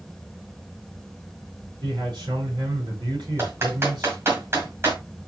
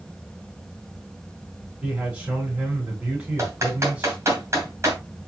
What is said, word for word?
He had shown him the beauty of goodness